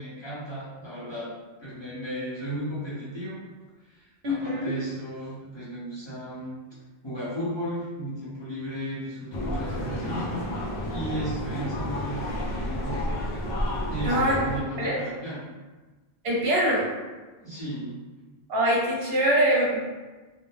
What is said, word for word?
Me encanta, la verdad, pues me, me- soy muy competitivo. Aparte de Ujú. esto, pues me gusta mm, jugar fútbol. En mi tiempo libre disfruto mucho hacer ejercicio y estoy en este momento eh, estoy Ah, aprendiendo a tocar el ¿eres? piano. El piano. Sí, Ay, qué chévere.